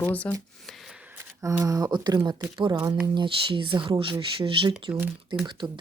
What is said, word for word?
загроза отримати поранення чи загрожує щось життю тим, хто